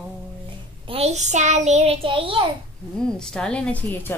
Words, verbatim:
ढाई स्टार लेना चाहिए। हम्म स्टार लेना चाहिए। चलो